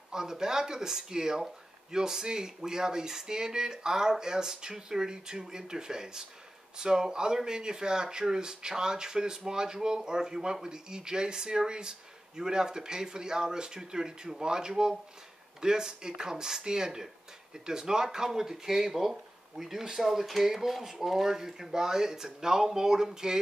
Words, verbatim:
On the back of the scale, you'll see we have a standard R S two thirty-two interface. So other manufacturers charge for this module, or if you went with the E J series, you would have to pay for the R S two thirty-two module. This, it comes standard. It does not come with the cable. We do sell the cables, or you can buy it. It's a null modem cable.